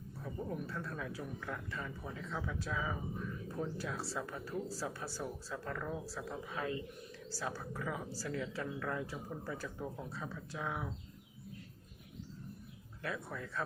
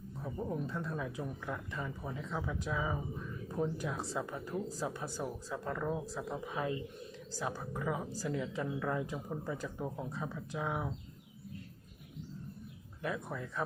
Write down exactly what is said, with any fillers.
ขอพระองค์ท่านทั้งหลายจงประทานพรให้ข้าพเจ้าพ้นจากสัพพทุกข์สัพพโศกสัพพโรคสัพพภัยสัพพเคราะห์เสนียดจันไรจงพ้นไปจากตัวของข้าพเจ้าและขอให้ข้า